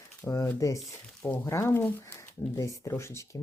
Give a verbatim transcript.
десь по граму, десь трошечки